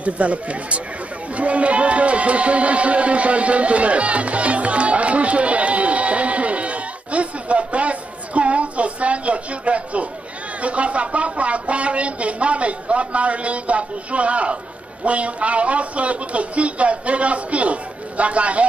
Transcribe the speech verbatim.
development. It's wonderful day, distinguished ladies and gentlemen. I appreciate that. Thank you. This is the best school to send your children to, because apart from acquiring the knowledge ordinarily that we should have, we are also able to teach them various skills that can help